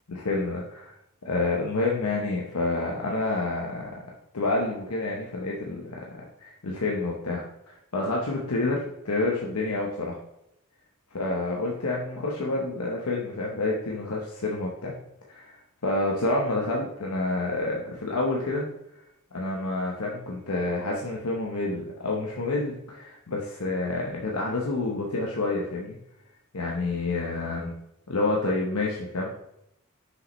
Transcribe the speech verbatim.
الفيلم ده. آه، المهم يعني فانا كنت بقلب وكده يعني، فلقيت ال- آه، الفيلم وبتاع. فدخلت اشوف التريلر، التريلر شدني قوي بصراحه. فقلت يعني نخش بقى الفيلم، فاهم؟ بقالي كتير ما دخلتش السينما وبتاع. فبصراحه لما دخلت انا في الاول كده، انا ما فاهم، كنت حاسس ان الفيلم ممل او مش ممل، بس آه، كانت احداثه بطيئه شويه، فاهمني؟ يعني آه، اللي هو طيب ماشي، فاهم؟